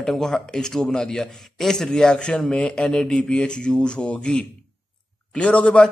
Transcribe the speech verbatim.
Atom को H two O बना दिया। इस रिएक्शन में N A D P H use होगी। क्लियर हो गई बात।